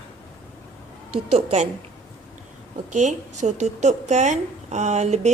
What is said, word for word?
tutupkan. Okey, so tutupkan uh, lebih